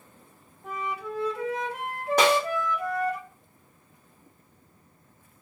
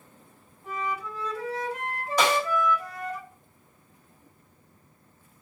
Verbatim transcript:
(no speech)